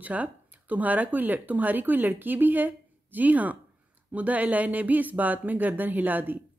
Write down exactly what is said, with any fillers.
पूछा, तुम्हारा कोई तुम्हारी कोई लड़की भी है? जी हाँ। मुद्दा इलाही ने भी इस बात में गर्दन हिला दी।